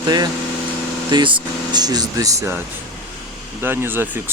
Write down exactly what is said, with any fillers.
Т, тиск шістдесят. Дані зафіксовані.